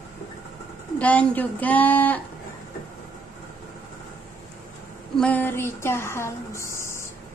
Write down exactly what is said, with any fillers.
dan juga merica halus.